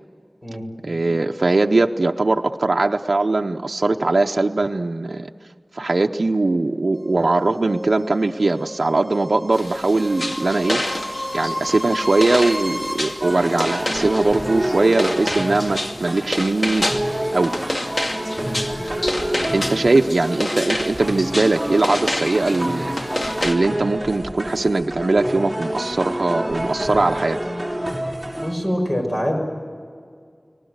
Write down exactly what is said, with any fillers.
آه، فهي ديت يعتبر اكتر عادة فعلا اثرت عليا سلبا آه، في حياتي، و- و- وعلى الرغم من كده مكمل فيها، بس على قد ما بقدر بحاول ان انا ايه يعني اسيبها شوية و- وبرجع لها، اسيبها برضو شوية بحيث انها ما تملكش مني قوي. انت شايف يعني انت انت, انت بالنسبة لك ايه العادة السيئة اللي, اللي انت ممكن تكون حاسس انك بتعملها في يومك ومأثرها ومأثرة على حياتك؟ بص، هو كانت عادة